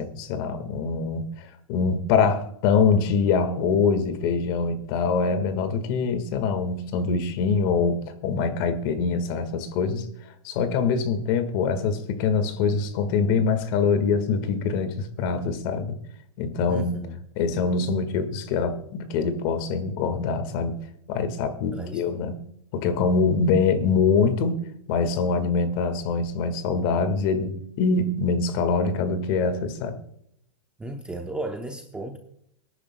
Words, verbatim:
sei lá, um, um pratão de arroz e feijão e tal é menor do que, sei lá, um sanduichinho ou, ou uma caipirinha, sabe, essas coisas. Só que ao mesmo tempo, essas pequenas coisas contêm bem mais calorias do que grandes pratos, sabe? Então, Uhum. esse é um dos motivos que, ela, que ele possa engordar, sabe? Mais rápido que Mas, eu, né? Porque eu como bem, muito, mas são alimentações mais saudáveis e, e menos calóricas do que essas, sabe? Entendo. Olha, nesse ponto.